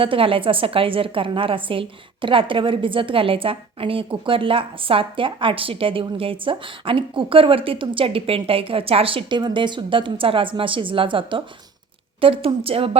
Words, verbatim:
भिजत घालायचा. सकाळी जर करणार असेल तर रात्रभर भिजत घालायचा आणि कुकरला सात त्या आठ शिट्ट्या देऊन घ्यायचं. आणि कुकरवरती तुमच्या डिपेंड आहे, चार शिट्टीमध्ये सुद्धा तुमचा राजमा शिजला जातो. तर तुमच्या